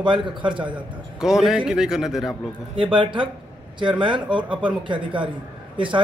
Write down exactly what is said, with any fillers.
Mobile का खर्च आ जाता है। कौन है कि नहीं करने दे रहे आप लोग को? ये बैठक चेयरमैन और अपर मुख्य अधिकारी ये